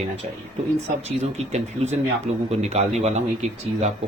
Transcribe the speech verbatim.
देना चाहिए। तो इन सब चीज़ों की कंफ्यूजन में आप लोगों को निकालने वाला हूँ, एक एक चीज़ आपको